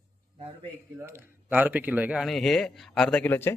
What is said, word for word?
दहा रुपये एक किलो दहा रुपये किलो आहे का? आणि हे अर्धा किलोचे